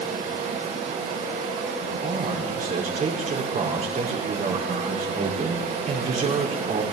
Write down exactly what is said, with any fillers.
R says takes to the cross, desperately our crimes open, and deserves all